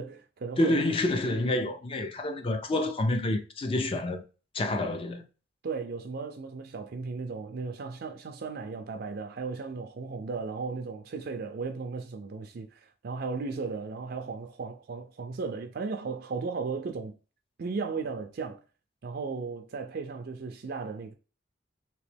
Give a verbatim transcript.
可能对对，是的，是的，应该有，应该有。它的那个桌子旁边可以自己选的加的，我记得。对，有什么什么什么小瓶瓶那种那种像像像酸奶一样白白的，还有像那种红红的，然后那种脆脆的，我也不懂那是什么东西。然后还有绿色的，然后还有黄黄黄黄色的，反正有好好多好多各种不一样味道的酱，然后再配上就是希腊的那个